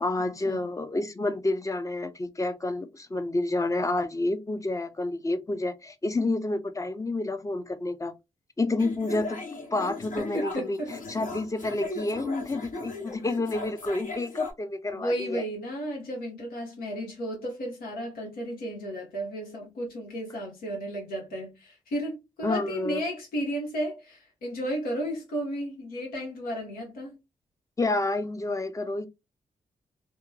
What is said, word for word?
आज इस मंदिर जाना है, ठीक है, कल उस मंदिर जाना है, आज ये पूजा है, कल ये पूजा है, इसलिए तो मेरे को टाइम नहीं मिला फ़ोन करने का। इतनी पूजा तो पाठ तो मैंने कभी शादी से पहले किए ही नहीं थे, जितनी पूजा इन्होंने मेरे को एक हफ्ते में करवा वही दी है। वही ना, जब इंटरकास्ट मैरिज हो तो फिर सारा कल्चर ही चेंज हो जाता है, फिर सब कुछ उनके हिसाब से होने लग जाता है। फिर कोई बात नहीं, हाँ, नया एक्सपीरियंस है, एंजॉय करो इसको भी, ये टाइम दोबारा नहीं आता। क्या एंजॉय करो।